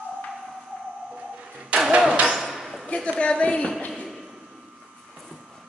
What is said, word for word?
Get the bad lady.